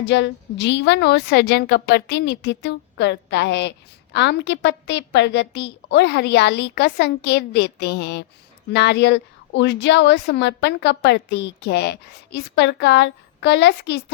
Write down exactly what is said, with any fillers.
जल जीवन और सृजन का प्रतिनिधित्व करता है। आम के पत्ते प्रगति और हरियाली का संकेत देते हैं। नारियल ऊर्जा और समर्पण का प्रतीक है। इस प्रकार कलश की